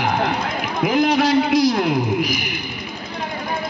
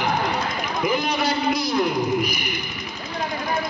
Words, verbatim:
Kailangan i